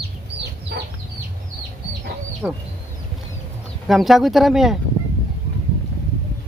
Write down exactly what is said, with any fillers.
गमछा को तरह में है।